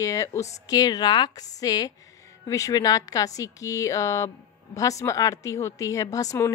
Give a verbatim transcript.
ये उसके राख से विश्वनाथ काशी की भस्म आरती होती है। भस्म